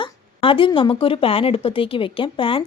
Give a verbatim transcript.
ആദ്യം നമുക്കൊരു പാൻ അടുപ്പത്തേക്ക് വെക്കാം. പാൻ